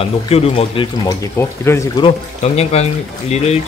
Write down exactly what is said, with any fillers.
녹교류 먹이를 좀 먹이고 이런 식으로 영양 관리를